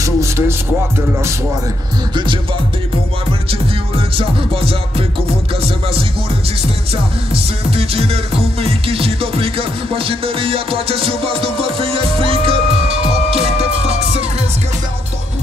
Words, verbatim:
Sus te scoate la soare. De ceva timp nu mai merge violența, bazat pe cuvânt ca să-mi asigur existența. Sunt inginer cu Mickey și Dobrică, mașinăria toace sub azi, nu vă fie frică. Ok, te fac să crezi că dau tot.